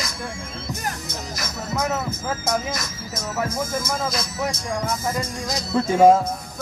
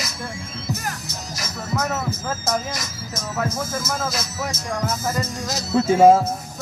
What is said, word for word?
Tu hermano no está bien, si te lo vais mucho hermano después te va a bajar el nivel. Última.